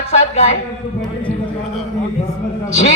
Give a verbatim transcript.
साथ गाए।